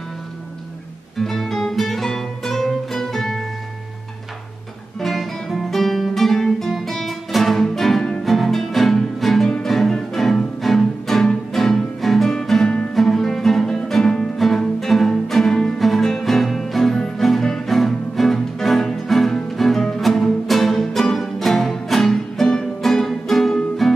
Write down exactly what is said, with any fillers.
(no speech)